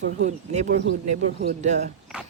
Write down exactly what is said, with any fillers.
neighborhood neighborhood neighborhood uh,